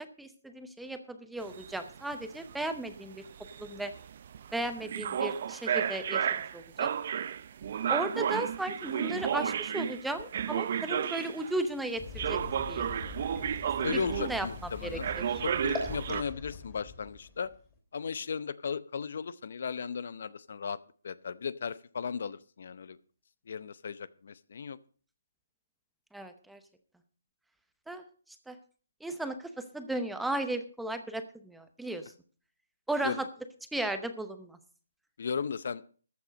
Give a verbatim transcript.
ve istediğim şeyi yapabiliyor olacağım. Sadece beğenmediğim bir toplum ve beğenmediğim bir Because of şehirde bad traffic, yaşamış olacağım. L train will not Orada da run sanki between bunları Walnut aşmış Street olacağım and ama Warwick paramı böyle Junction. ucu ucuna yetecek Shuttle bus gibiyim. service will be Öyle Bir bunu da available. olacaktır yapmam muhtemelen. An gerekir. alternative Yatırım bus service. yapamayabilirsin başlangıçta ama iş yerinde kalı kalıcı olursan ilerleyen dönemlerde sana rahatlıkla yeter. Bir de terfi falan da alırsın yani öyle yerinde sayacak bir mesleğin yok. Evet, gerçekten. Da işte insanın kafası da dönüyor. Aile evi kolay bırakılmıyor biliyorsun. O Biliyorum. rahatlık hiçbir yerde bulunmaz. Biliyorum da sen